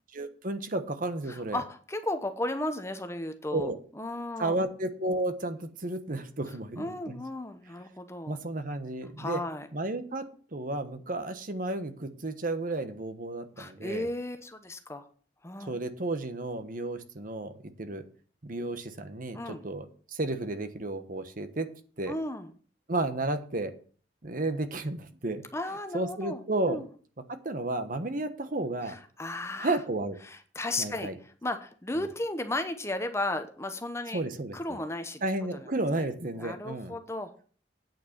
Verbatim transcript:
じゅっぷん近くかかるんすよ、それ。あ、結構かかりますね、それ言うと。そう。うーん。触ってこうちゃんとツルってなるとこまでう行ったりしんうん、なるほま、ど。そんな感じ。で、はい。眉カットは昔眉毛くっついちゃうぐらいでボーボーだったんでええ、そうですか。はそう、で、当時の美容室の行ってる美容師さんにちょっうん。とセルフでできる方法教えてって言って、うん。まあ、習って、え、できるんだって。ああ、なそうするるほど。うと、ん。分かったのは、まめにやった方がああ、早く終わる。確かに。毎回。ま、ルーうん。ティンで毎日やれば、ま、そんなにそうですそうです。苦労もないしって大変じゃことなんですね。苦労ないです、全然。う苦労ないです、全然。うん。なるほど。